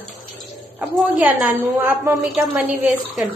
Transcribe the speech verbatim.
अब हो गया नानू, आप मम्मी का मनी वेस्ट कर